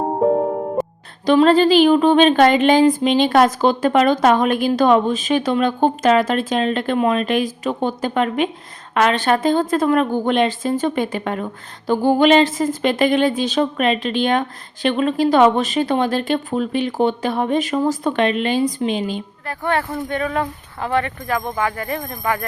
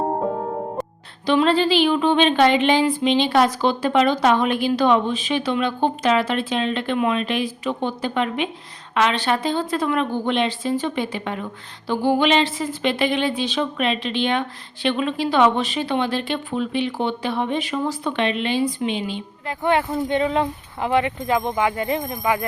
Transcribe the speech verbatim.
তোমরা যদি ইউটিউবের গাইডলাইন্স মেনে কাজ করতে পারো তাহলে কিন্তু অবশ্যই তোমরা খুব তাড়াতাড়ি চ্যানেলটাকে মনিটাইজও করতে পারবে। আর সাথে হচ্ছে তোমরা গুগল অ্যাডসেন্সও পেতে পারো। তো গুগল অ্যাডসেন্স পেতে গেলে যেসব ক্রাইটেরিয়া সেগুলো কিন্তু অবশ্যই তোমাদেরকে ফুলফিল করতে হবে সমস্ত গাইডলাইন্স মেনে। দেখো এখন বেরোলাম, আবার একটু যাব বাজারে, মানে বাজারে